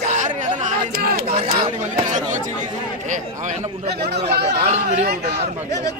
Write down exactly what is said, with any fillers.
என்ன பண்ற